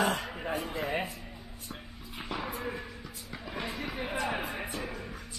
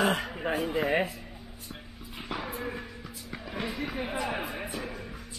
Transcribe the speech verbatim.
아, 이거 아닌데.